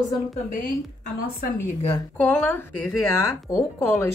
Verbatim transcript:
Usando também a nossa amiga cola P V A ou cola